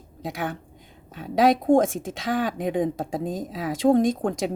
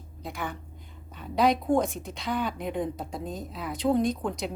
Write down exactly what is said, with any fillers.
นะคะได้คู่อสิทธิธาตุในเรือนปัตตนิช่วงนี้ควรจะ